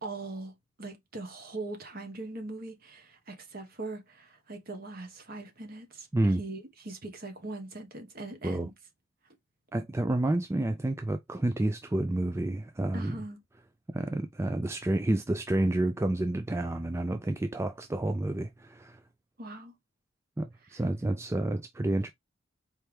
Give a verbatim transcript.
all like the whole time during the movie, except for like the last five minutes. Mm. He he speaks like one sentence and it well, ends. I, that reminds me, I think, of a Clint Eastwood movie. Um, uh-huh. uh, uh, the stra- He's the stranger who comes into town, and I don't think he talks the whole movie. Wow. So that's uh, it's pretty interesting.